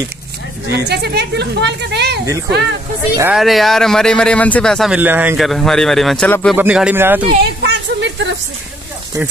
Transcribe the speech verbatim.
अच्छे से देख, दिल खोल के दे, दिल खोल। खुशी। अरे यार मरे मरे मन से पैसा मिल रहा है एंकर, मरे मरे मन। चल अब अपनी गाड़ी में जाना तू। एक पाँच सौ मेरी तरफ से।